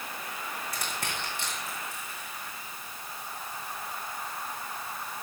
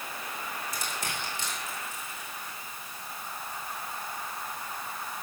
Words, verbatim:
(no speech)